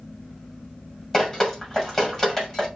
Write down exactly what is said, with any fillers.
(no speech)